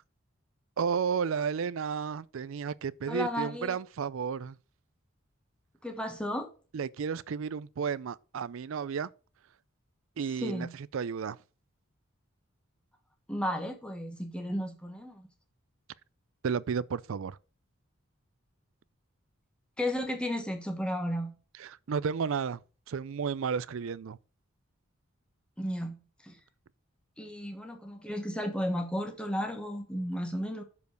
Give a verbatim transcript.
Hola Elena, tenía que Hola pedirte un gran David, favor. ¿qué pasó? Le quiero escribir un poema a mi novia y Sí, necesito ayuda. vale, pues si quieres nos ponemos. Te lo pido por favor. ¿Qué es lo que tienes hecho por ahora? No tengo nada, soy muy malo escribiendo. Ya. Y bueno, ¿cómo quieres que sea el poema? ¿Corto, largo, más o menos?